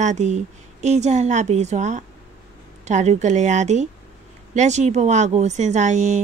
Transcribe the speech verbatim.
သည်အေဂျင့်လှပေစွာဓာတုကလျာသည်လက်ရှိဘဝကိုစဉ်းစားရင်း